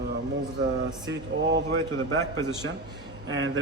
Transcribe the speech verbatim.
Move the seat all the way to the back position, and